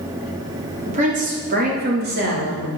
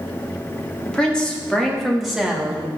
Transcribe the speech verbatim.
Prince sprang from the saddle